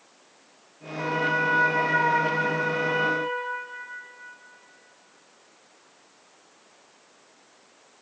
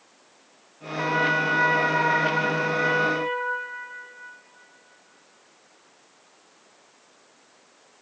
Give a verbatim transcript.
(no speech)